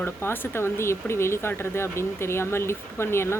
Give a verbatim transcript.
அவரோட பாசத்தை வந்து எப்படி வெளிக்காட்டுறது அப்படின்னு தெரியாமல் லிஃப்ட் பண்ணி எல்லாம்